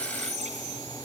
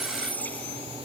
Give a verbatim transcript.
(no speech)